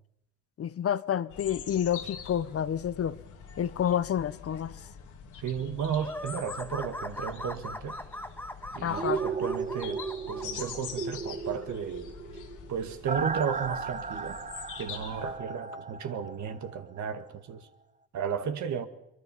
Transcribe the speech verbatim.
Es bastante ilógico a veces lo, el cómo hacen las cosas. Sí, bueno, es la razón por la que entré en call center. Y Ajá. actualmente pues entré en call center como parte de pues tener un trabajo más tranquilo, que no requiera pues, mucho movimiento, caminar. Entonces, a la fecha ya